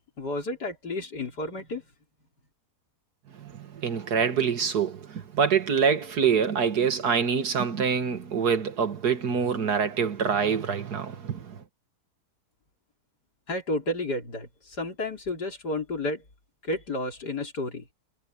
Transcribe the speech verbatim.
Was it at least informative? Incredibly so. But it lacked flair. I guess I need something with a bit more narrative drive right now. I totally get that. Sometimes you just want to let get lost in a story.